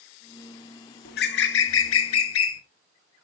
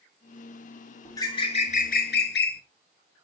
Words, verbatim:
(no speech)